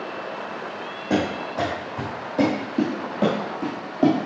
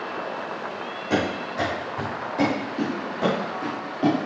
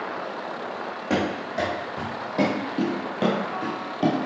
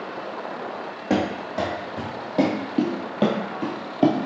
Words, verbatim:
(no speech)